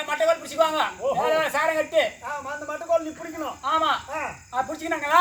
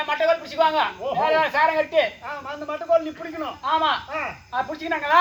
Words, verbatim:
மட்டைக்கோல் பிடிச்சிக்குவாங்க சாரம் கட்டி அந்த மட்டைக்கோல் நீ பிடிக்கணும் ஆமா பிடிச்சிக்கினாங்களா